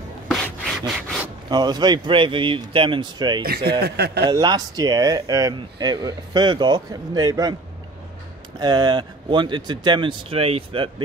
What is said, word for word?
Oh, it was very brave of you to demonstrate. Uh, uh, last year, um, Fergok, neighbour, uh, wanted to demonstrate that the